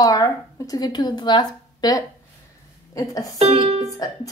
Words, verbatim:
R. To get to the last bit, it's a C. It's a